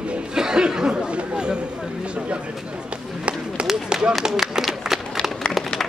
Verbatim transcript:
Дякую.